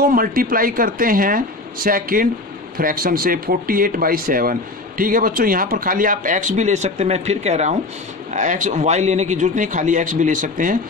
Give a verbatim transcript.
को मल्टीप्लाई करते हैं सेकंड फ्रैक्शन से अड़तालीस बाई सेवन। ठीक है बच्चों, यहाँ पर खाली आप x भी ले सकते हैं, मैं फिर कह रहा हूँ x y लेने की जरूरत नहीं, खाली x भी ले सकते हैं।